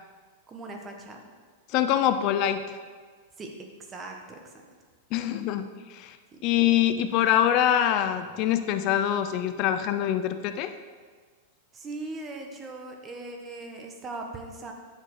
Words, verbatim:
como una fachada. Son como polite. Sí, exacto, exacto. ¿Y, ¿Y por ahora tienes pensado seguir trabajando de intérprete? Sí, de hecho, eh, estaba pensando